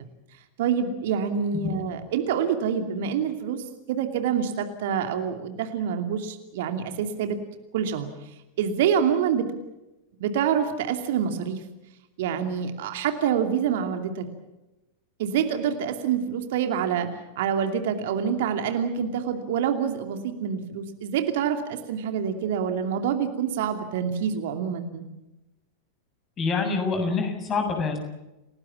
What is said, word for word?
طيب يعني أنت قُل لي طيب بما إن الفلوس كده، كده مش ثابتة أو الدخل ما لهوش يعني أساس ثابت كل شهر، إزاي عمومًا بت بتعرف تقسّم المصاريف؟ يعني حتى لو الفيزا مع والدتك، إزاي تقدر تقسّم الفلوس طيب على على والدتك أو إن أنت على الأقل ممكن تاخد ولو جزء بسيط من الفلوس، إزاي بتعرف تقسّم حاجة زي كده والّا الموضوع بيكون صعب تنفيذه عمومًا؟ يعني هو من ناحية صعب ب